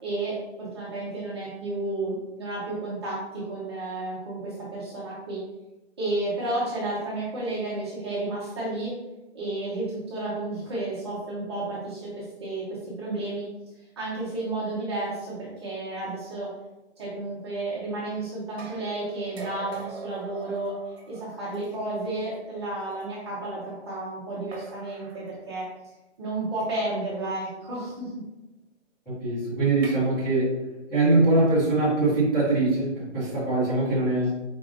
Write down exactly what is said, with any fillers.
e fortunatamente non è più non ha più contatti con con questa persona qui. Ehm, però c'è l'altra mia collega invece che è rimasta lì e e tuttora comunque soffre un po', patisce queste questi problemi, anche se in modo diverso perché adesso cioè comunque rimanendo soltanto lei che è brava nel suo lavoro e sa far le cose, la la mia capa la tratta un po' diversamente perché non può perderla, ecco. Capisco. Quindi diciamo che è anche un po' una persona approfittatrice, q questa qua, diciamo che non è